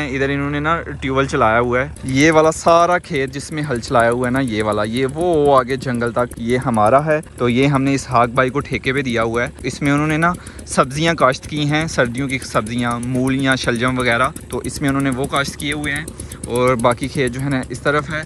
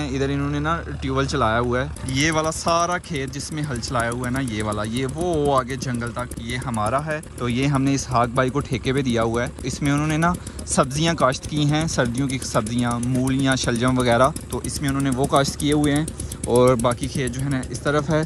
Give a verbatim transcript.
इधर इन्होंने ना ट्यूबवेल चलाया हुआ है। ये वाला सारा खेत जिसमें हल चलाया हुआ है ना, ये वाला, ये वो आगे जंगल तक ये हमारा है। तो ये हमने इसहाक भाई को ठेके पे दिया हुआ है। इसमें उन्होंने ना सब्जियां काश्त की हैं, सर्दियों की सब्जियां, मूलियां, शलजम वगैरह। तो इसमें उन्होंने वो काश्त किए हुए हैं और बाकी खेत जो है ना इस तरफ है।